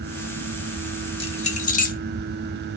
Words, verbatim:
(no speech)